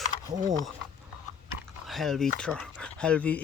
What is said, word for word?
Oh, Helvete, Helvete.